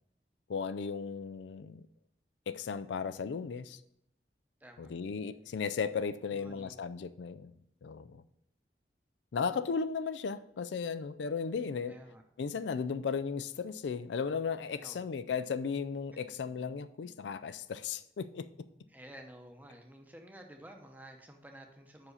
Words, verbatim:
Kung ano yung exam para sa Lunes, oh, Tama. 'di sine-separate ko na yung mga Yun. subject na yun, oo. Nakakatulong naman siya kasi ano pero hindi, eh, Kaya nga. minsan nandoon pa rin yung stress, eh. Alam mo naman ang exam, Oo. eh, kahit sabihin mong exam lang yan, quiz nakaka-stress. Ayan, oo nga, eh. Minsan nga 'di ba mga exam pa natin sa mga